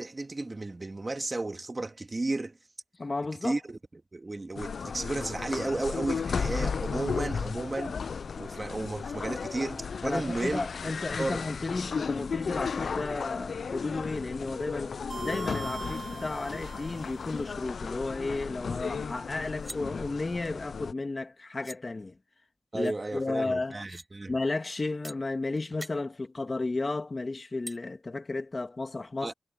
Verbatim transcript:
الحته دي بتيجي بال- بالممارسه والخبره الكتير ما بالظبط. كتير وال- والاكسبيرينس العاليه قوي قوي قوي في الحياه عموما عموما وفي وفي مجالات كتير. فانا على فكره المهم انت انت ما اه قلتليش انت ما قلتليش العفريت ده حدوده ايه، لان هو دايما دايما العفريت بتاع علاء الدين بيكون له شروط، اللي هو ايه، لو حقق لك امنيه يبقى اخد منك حاجه تانية. لو ايوه ايوه فاهم فاهم فاهم مالكش ما- ماليش مثلا في القدريات، ماليش في ال- انت فاكر انت في مسرح مصر